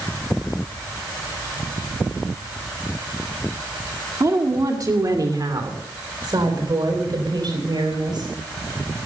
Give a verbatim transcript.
"I don't want to anyhow," sobbed the boy with impatient weariness.